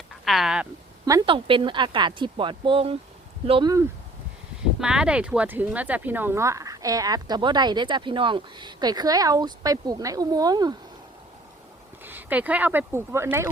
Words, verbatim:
อ่ามันต้องเป็นอากาศที่ปลอดโปร่งลมม้าได้ทั่วถึงแล้วจ้ะพี่น้องเนาะแออัดกับบ่ได้ได้จ้ะพี่น้องเคยเคยเอาไปปลูกในอุโมงค์เคยเคยเอาไปปลูกใน